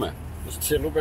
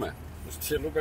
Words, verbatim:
Just chill